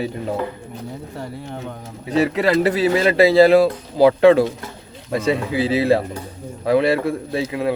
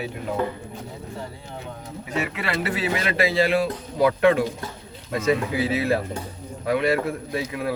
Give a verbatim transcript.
ശരിക്കും രണ്ട് ഫീമെയിൽ ഇട്ട് കഴിഞ്ഞാലും മുട്ട ഇടും, പക്ഷെ വിരിയില്ല. അതുകൊണ്ട് ആർക്ക് ദഹിക്കണമെന്നുള്ള